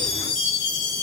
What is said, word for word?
(no speech)